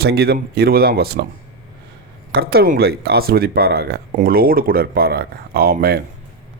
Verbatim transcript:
சங்கீதம் இருபதாம் வசனம். கர்த்தர் உங்களை ஆசீர்வதிப்பாராக, உங்களோடு கூட இருப்பாராக. ஆமென்.